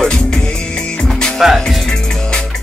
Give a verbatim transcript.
Facts.